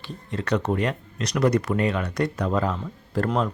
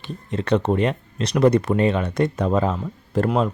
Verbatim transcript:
இருக்கக்கூடிய விஷ்ணுபதி புண்ணிய காலத்தை தவறாமல் பெருமாள்